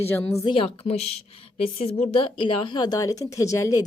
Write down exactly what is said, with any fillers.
canınızı yakmış ve siz burada ilahi adaletin tecelli